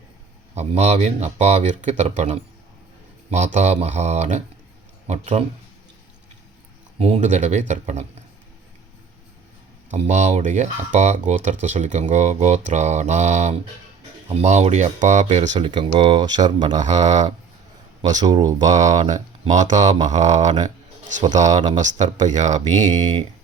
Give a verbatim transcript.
அம்மாவின் அப்பாவிற்கு தர்ப்பணம் மாதாமகான மற்றும் மூன்று தடவை தர்ப்பணம். அம்மாவுடைய அப்பா கோத்திரத்தை சொல்லிக்கோங்கோ, கோத்ரானாம். அம்மாவுடைய அப்பா பேர் சொல்லிக்கோங்கோ, ஷர்மனஹா வசூரூபான மாதாமகான ஸ்வதா நமஸ்தர்ப்பயாமி.